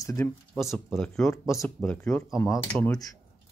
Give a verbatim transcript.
İstediğim basıp bırakıyor, basıp bırakıyor ama sonuç